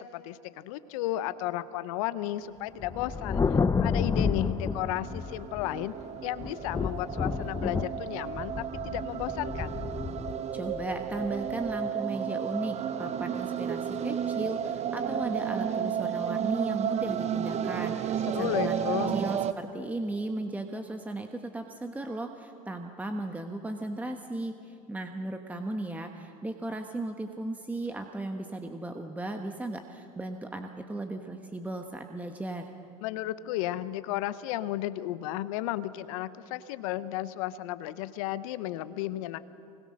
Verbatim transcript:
seperti stiker lucu atau rak warna-warni supaya tidak bosan. Ada ide nih, dekorasi simple lain yang bisa membuat suasana belajar tuh nyaman tapi tidak membosankan. Coba tambahkan lampu meja unik, papan inspirasi kecil, atau ada alat tulis warna-warni yang mudah dipindahkan. Seru ya Sentuhan itu. kecil seperti ini menjaga suasana itu tetap segar loh, tanpa mengganggu konsentrasi. Nah, menurut kamu nih ya, dekorasi multifungsi atau yang bisa diubah-ubah bisa nggak bantu anak itu lebih fleksibel saat belajar? Menurutku ya, dekorasi yang mudah diubah memang bikin anak tuh fleksibel dan suasana belajar jadi men- lebih menyenangkan.